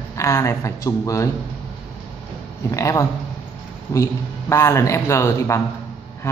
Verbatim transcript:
A này phải trùng với điểm F không? Vì ba lần Fg thì bằng